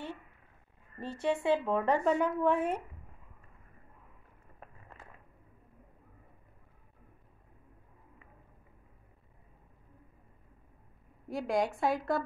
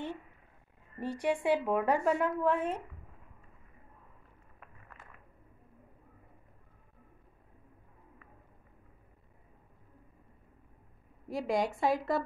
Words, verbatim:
नीचे से बॉर्डर बना हुआ है। ये बैक साइड का